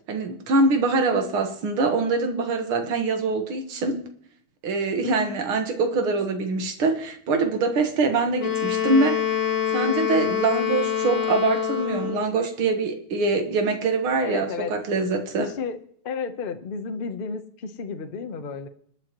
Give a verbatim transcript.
Hani tam bir bahar havası aslında. Onların baharı zaten yaz olduğu için e, yani ancak o kadar olabilmişti. Bu arada Budapeşte'ye ben de gitmiştim ve sence de langoş çok abartılmıyor mu? Langoş diye bir ye- yemekleri var ya, Evet, evet. sokak lezzeti. Pişi, evet, evet. Bizim bildiğimiz pişi gibi değil mi böyle?